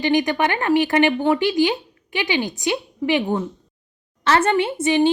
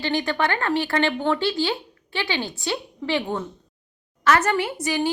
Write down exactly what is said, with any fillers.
কেটে নিতে পারেন। আমি এখানে বঁটি দিয়ে কেটে নিচ্ছি বেগুন। আজ আমি যে